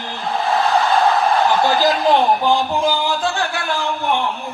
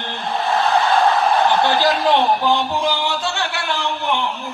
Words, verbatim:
Apa jenno, apa pura, tanah kalau